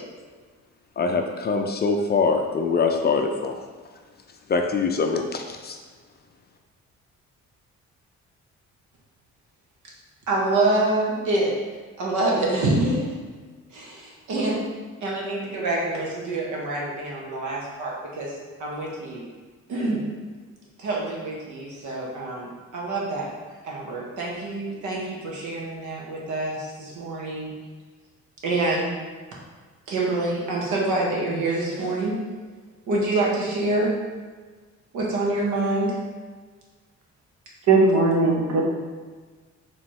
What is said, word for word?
I have come so far from where I started from. Back to you, Summer. I love it. I love it. and, and I need to go back and listen to it and write it down in the last part because I'm with you. Totally with you. So um, I love that, Albert. Thank you. Thank you for sharing that with us this morning. And Kimberly, I'm so glad that you're here this morning. Would you like to share what's on your mind? Good morning. Good